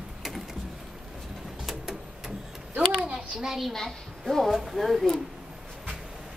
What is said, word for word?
ドアが閉まります。ドアclosing。